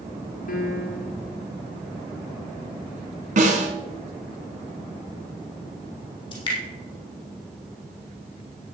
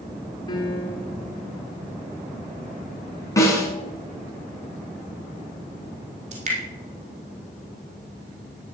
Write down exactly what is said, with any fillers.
(no speech)